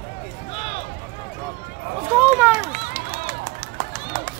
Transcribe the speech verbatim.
Let's go, Myers!